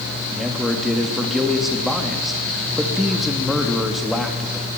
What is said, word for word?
The emperor did as Virgilius advised, but thieves and murderers laughed at them.